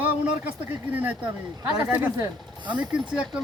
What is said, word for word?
ওনার কাছ থেকে কিনে নাই তো আমি। কার কাছ থেকে কিনছেন? আমি কিনছি একটা